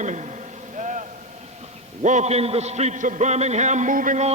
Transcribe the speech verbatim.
Walking the streets of Birmingham, moving on